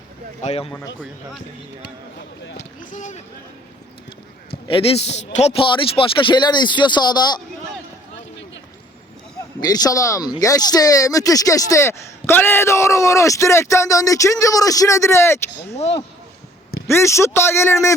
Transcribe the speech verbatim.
Ay amına koyayım ben seni ya. Ediz top hariç başka şeyler de istiyor sahada. Bir çalım geçti, müthiş geçti. Kaleye doğru vuruş, direkten döndü. İkinci vuruş yine direk. Allah. Bir şut daha gelir mi?